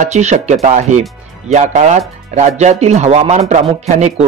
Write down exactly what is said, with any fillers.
ची शक्यता आहे। या काळात राज्यातील हवामान प्रामुख्याने